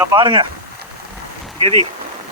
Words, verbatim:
பாருங்க கதி